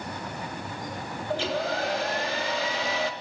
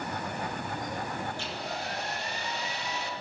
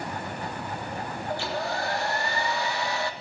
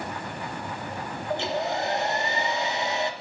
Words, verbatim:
(no speech)